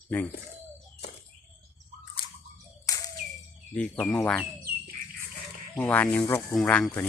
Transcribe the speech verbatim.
หนึ่งดีกว่าเมื่อวานเมื่อวานยังรกรุงรังกว่านี้